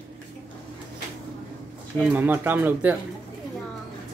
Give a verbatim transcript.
妈妈沾了点。